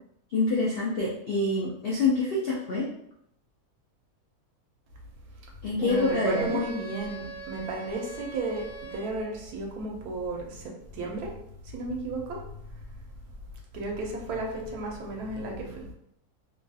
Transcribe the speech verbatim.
Qué interesante. ¿Y eso en qué fecha fue? ¿En qué época? No recuerdo muy bien. Me parece que debe haber sido como por septiembre, si no me equivoco. Creo que esa fue la fecha más o menos en la que fui.